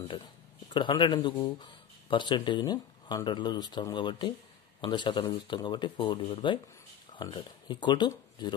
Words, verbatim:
Hundred. ఇక్కడ hundred ఎందుకు, పర్సెంటేజ్ని హండ్రెడ్లో చూస్తాం కాబట్టి, వంద శాతాన్ని చూస్తాం కాబట్టి four divide by hundred equal to zero.